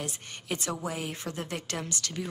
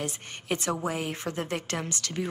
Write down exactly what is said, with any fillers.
It's a way for the victims to be